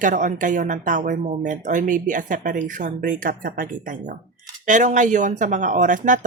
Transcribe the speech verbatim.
nagkaroon kayo ng tower moment or maybe a separation, breakup sa pagitan nyo. Pero ngayon, sa mga oras na to,